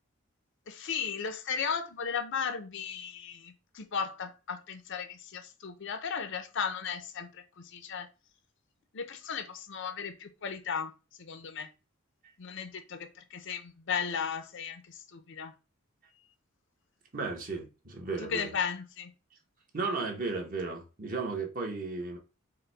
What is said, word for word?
Sì, lo stereotipo della Barbie ti porta a pensare che sia stupida, però in realtà non è sempre così, cioè le persone possono avere più qualità, secondo me. Non è detto che perché sei bella sei anche stupida. Beh, sì, è vero, Tu è che ne vero. pensi? No, no, è vero, è vero. Diciamo che poi